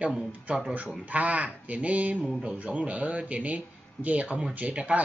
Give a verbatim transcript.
cho một cho cho sủng tha thì nên muốn đầu rộng lỡ thì nên về có một chuyện cho các